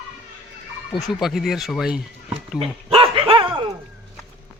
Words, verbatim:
পশু পাখিদের সবাই একটু